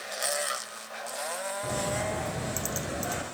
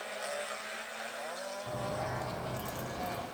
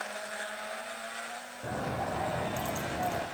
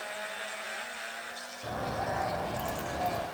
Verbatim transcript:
(no speech)